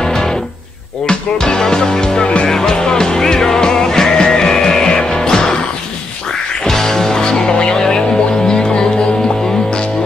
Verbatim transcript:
Olkoon minänsä pitkä liivasta liiaa.